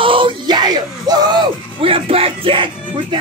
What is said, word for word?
Oh yeah! Woohoo! We are back, Jack, with that.